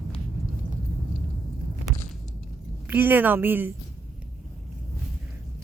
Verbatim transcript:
밀 내놔 밀.